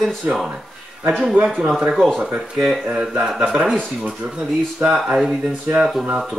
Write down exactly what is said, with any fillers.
Attenzione, aggiungo anche un'altra cosa perché eh, da, da bravissimo giornalista ha evidenziato un altro